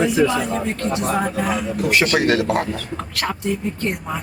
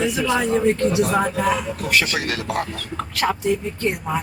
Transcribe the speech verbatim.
Ne zaman yemek yiyeceğiz anne? Bu şefe gidelim abi. Akşam da yemek yiyelim anne.